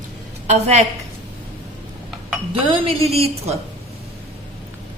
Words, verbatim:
avec deux millilitres